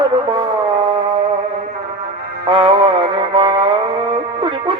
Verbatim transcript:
আমার মা